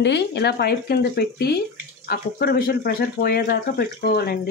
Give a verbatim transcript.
ఇలా పైప్ కింద పెట్టి ఆ కుక్కర్ విజిల్ ప్రెషర్ పోయేదాకా పెట్టుకోవాలండి.